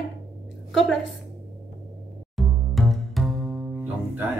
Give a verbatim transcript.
God bless. Long day.